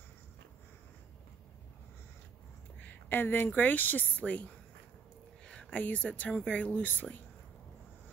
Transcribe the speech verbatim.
And then graciously, I use that term very loosely.